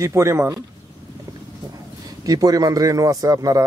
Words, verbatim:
কি পরিমাণ কি পরিমাণ রেনু আছে আপনারা